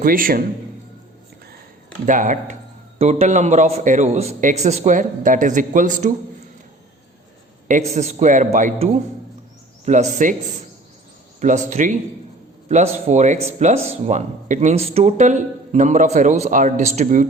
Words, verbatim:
equation that total number of arrows x square that is equals to x square by two plus six plus three plus four x plus one. It means total number of arrows are distributed